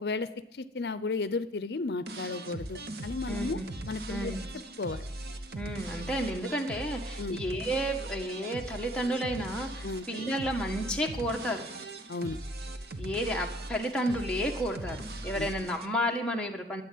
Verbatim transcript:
ఒకవేళ శిక్ష ఇచ్చినా గూడా ఎదురు తిరిగి మాట్లాడకూడదు అని మనము హుహు. మన పిల్లలకి చెప్పుకోవాలి. హ్మ్. అంతే అండి. ఎందుకంటే హ్మ్. ఏ ఏ తల్లిదండ్రులైనా హ్మ్. పిల్లల మంచే కోరతారు. అవును. ఏది ఆహ్, తల్లిదండ్రులే కోరతారు. ఎవరైనా నమ్మాలి మనం ఈ ప్రపం